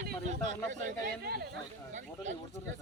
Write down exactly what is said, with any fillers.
మరి ఎంత ఉన్నప్పుడు ఇంకా ఏంది